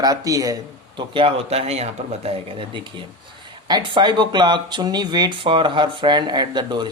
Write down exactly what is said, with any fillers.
आती है तो क्या होता है यहाँ पर बताया गया है। देखिए, एट फाइव ओ क्लॉक चुन्नी wait for her friend at the door